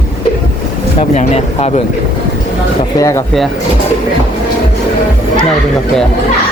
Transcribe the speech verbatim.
แล้วเป็นอย่างเนี้ยพาเบิ่งกาแฟกาแฟน่าจะเป็นกาแฟ